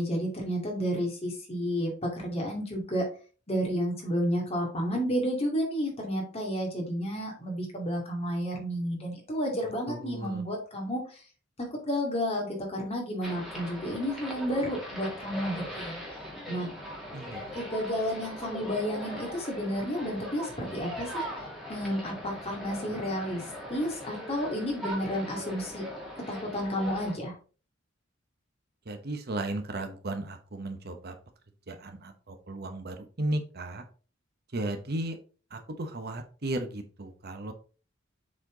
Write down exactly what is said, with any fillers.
Jadi ternyata dari sisi pekerjaan juga dari yang sebelumnya ke lapangan beda juga nih ternyata ya, jadinya lebih ke belakang layar nih dan itu wajar banget nih Betul. membuat kamu takut gagal gitu karena gimana pun juga ini hal yang baru buat kamu gitu ya. Nah, Iya. kegagalan yang kamu bayangin itu sebenarnya bentuknya seperti apa sih? Mmm, apakah masih realistis atau ini beneran asumsi ketakutan kamu aja? Jadi selain keraguan aku mencoba pekerjaan atau peluang baru ini, Kak, jadi aku tuh khawatir gitu kalau